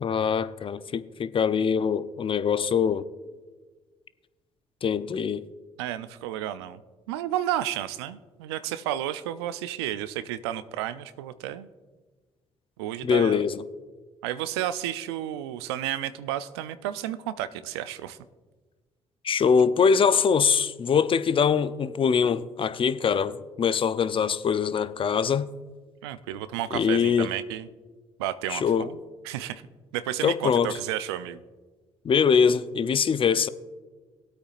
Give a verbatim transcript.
Ah, cara, fica, fica ali o, o negócio. Entendi. É, não ficou legal não. Mas vamos dar uma chance, né? Já que você falou, acho que eu vou assistir ele. Eu sei que ele tá no Prime, acho que eu vou até hoje dar. Beleza. Aí você assiste o Saneamento Básico também pra você me contar o que que você achou. Show. Pois, Alfonso, vou ter que dar um, um pulinho aqui, cara. Começar a organizar as coisas na casa. Tranquilo, vou tomar um cafezinho também E que bateu uma fome. show. Depois você me Então, conta então o que pronto. você achou, amigo. Beleza. E vice-versa.